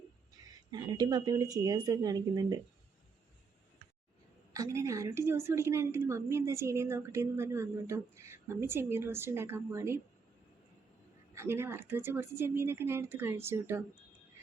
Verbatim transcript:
നാനൂട്ടി പപ്പയും കൂടി ചിയേഴ്സൊക്കെ കാണിക്കുന്നുണ്ട്. അങ്ങനെ നാനൂട്ടി ജ്യൂസ് കുടിക്കണായിട്ട് മമ്മി എന്താ ചെയ്യണേന്ന് നോക്കട്ടെ എന്ന് പറഞ്ഞ് വന്നു കേട്ടോ. മമ്മി ചെമ്മീൻ റോസ്റ്റ് ഉണ്ടാക്കാൻ പോവാണേ. അങ്ങനെ വറുത്ത് വെച്ച കുറച്ച് ചെമ്മീനൊക്കെ ഞാൻ എടുത്ത് കഴിച്ചു കേട്ടോ.